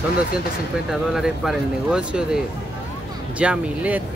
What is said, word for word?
Son doscientos cincuenta dólares para el negocio de Yamilet.